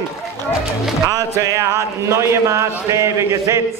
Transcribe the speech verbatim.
Also er hat neue Maßstäbe gesetzt.